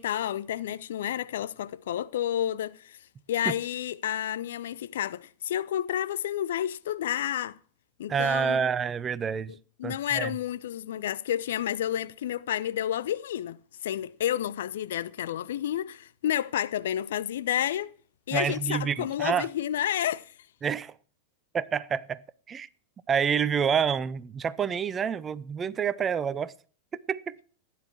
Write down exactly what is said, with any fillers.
tal, a internet não era aquelas Coca-Cola toda. E aí a minha mãe ficava, se eu comprar, você não vai estudar. Então, Ah, é verdade. não eram É. muitos os mangás que eu tinha, mas eu lembro que meu pai me deu Love Hina. Sem, eu não fazia ideia do que era Love Hina, meu pai também não fazia ideia, e a Mas gente ele sabe viu. como Love Ah, Hina é. aí ele viu, ah, um japonês, né? Vou, vou entregar pra ela, ela gosta.